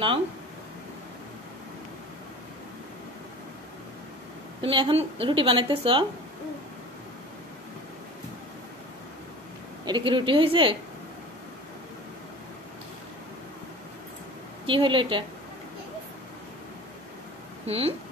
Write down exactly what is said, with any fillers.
তুমি এখন রুটি বানাইতেছ? এটা কি রুটি হয়েছে? কি হলো এটা? হুম